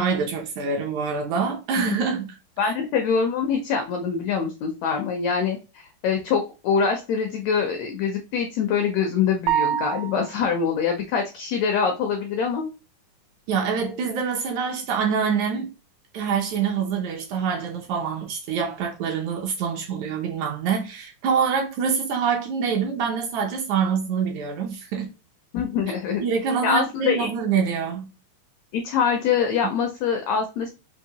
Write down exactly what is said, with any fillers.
Sarmayı da çok severim bu arada. Ben de seviyorum ama hiç yapmadım biliyor musun sarmayı? Yani e, çok uğraştırıcı gö- gözüktüğü için böyle gözümde büyüyor galiba sarma olayı. Ya birkaç kişiyle rahat olabilir ama Ya evet, bizde mesela işte anneannem her şeyini hazırlıyor, işte harcını falan, işte yapraklarını ıslamış oluyor bilmem ne. Tam olarak prosese hakim değilim. Ben de sadece sarmasını biliyorum. evet. Geri kalan Ya her aslında şey hazır geliyor. İç harcı yapması aslında